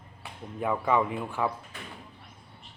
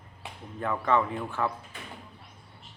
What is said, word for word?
ผมยาวเก้านิ้วครับ